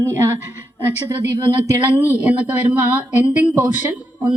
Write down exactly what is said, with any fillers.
നക്ഷത്ര ദീപങ്ങൾ തിളങ്ങി എന്നൊക്കെ വരുമ്പോൾ ആ എൻഡിങ് പോർഷൻ ഒന്ന്